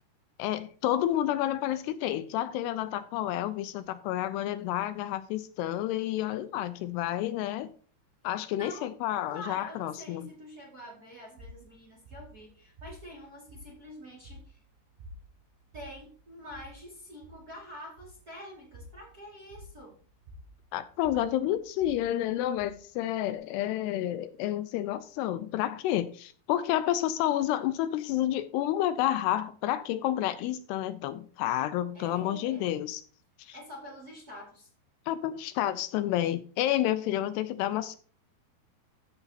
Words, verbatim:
É, todo mundo agora parece que tem. Já teve a da Tupperware, o bicho da Tupperware, agora é da garrafa Stanley e olha lá, que vai, né? Acho que nem sei Não, qual, já é a cara, eu não sei próxima. se tu chegou a ver, às vezes, as meninas que eu vi, mas tem umas que simplesmente tem mais de cinco garrafas térmicas. Pra que isso? Ah, exatamente, né? Não, mas isso é, é, é um sem noção. Pra quê? Porque a pessoa só usa, você precisa de uma garrafa. Pra que comprar? Isso não é tão caro, pelo amor de É, Deus. é só pelos status. Ah, para os estados também. Ei, minha filha, eu vou ter que dar uma